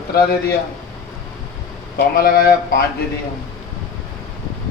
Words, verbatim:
सत्रह दे दिया, कॉमा लगाया पाँच दे दिया,